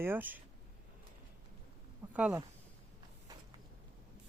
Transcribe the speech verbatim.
diyor. Bakalım.